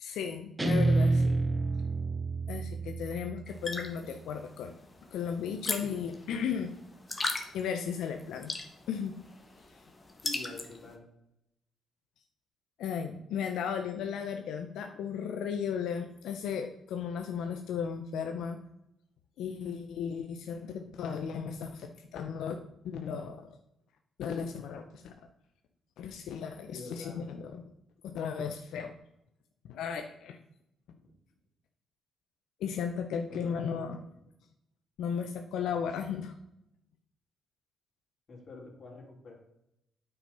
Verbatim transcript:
Sí, la verdad sí. Así que tendríamos que ponernos de acuerdo con, con los bichos y, y ver si sale el plan. Ay, me andaba doliendo la garganta horrible. Hace como una semana estuve enferma y siento que todavía me está afectando lo, lo de la semana pasada. Pero sí, la estoy sintiendo otra vez feo. Ay. Y siento que el clima no, no me está colaborando. Espero que puedas recuperar.